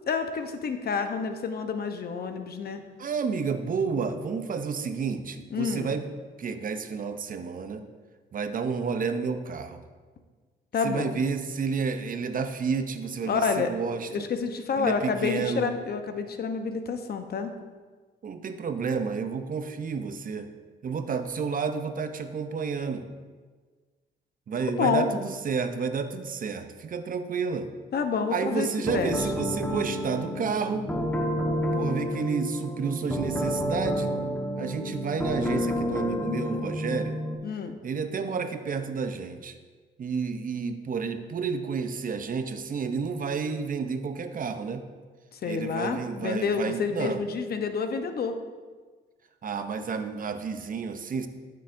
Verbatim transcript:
É porque você tem carro, né? Você não anda mais de ônibus, né? Ah, amiga, boa. Vamos fazer o seguinte: você vai Hum, pegar esse final de semana, vai dar um rolê no meu carro. tá Você vai bom. ver se ele é, ele é da Fiat, você vai ver se você Olha, eu gosta. esqueci de te Ele falar, é eu acabei de tirar, eu pequeno, acabei de tirar minha habilitação, tá? não tem problema, eu vou confiar em você. Eu vou estar do seu lado, eu vou estar te acompanhando. Tá Vai, vai dar tudo bom, certo, vai dar tudo certo. Fica tranquila. tá bom, vou Aí fazer você esse já vê, se teste. você gostar do carro, por ver que ele supriu suas necessidades, a gente vai na agência aqui do amigo meu, o Rogério. Hum, Ele até mora aqui perto da gente. E, e por ele, por ele conhecer a gente, assim, ele não vai vender qualquer carro, né? sei Ele vai, lá. ven- vai, Vendeu, mas vai, ele mesmo diz, não. vendedor é vendedor. Ah, mas a, a vizinho, assim,